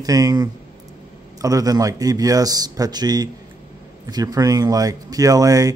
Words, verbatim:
anything other than like A B S, P E T G. If you're printing like P L A,